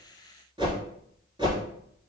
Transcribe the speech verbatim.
(no speech)